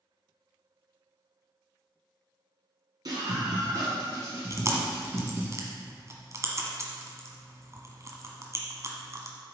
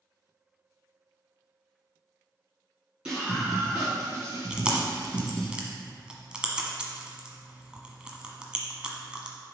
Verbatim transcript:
(no speech)